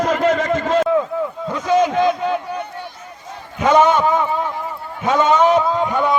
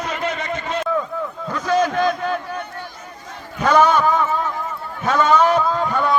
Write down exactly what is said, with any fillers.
খেলা খেলা খেলা